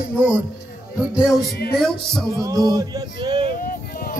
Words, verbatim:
Senhor, do Deus meu Salvador.